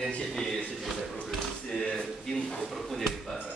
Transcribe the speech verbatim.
Siete, siete proprio, din o propunere față